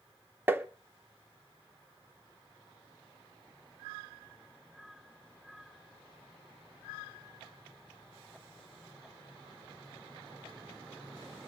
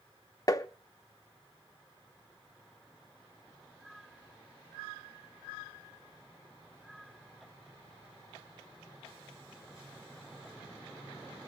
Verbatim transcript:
(no speech)